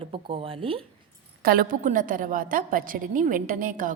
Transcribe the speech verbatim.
కలుపుకోవాలి. కలుపుకున్న తర్వాత పచ్చడిని వెంటనే కాకుండా